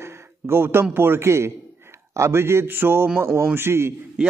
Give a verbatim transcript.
गौतम पोळके, अभिजित सोमवंशी या